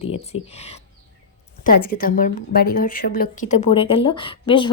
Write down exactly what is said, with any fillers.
দিয়েছি। তো আজকে তো আমার বাড়িঘর সব লক্ষ্মীতে ভরে গেল, বেশ